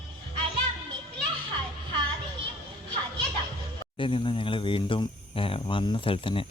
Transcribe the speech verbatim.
ഇന്ന് ഞങ്ങൾ വീണ്ടും വന്ന സ്ഥലത്ത് തന്നെ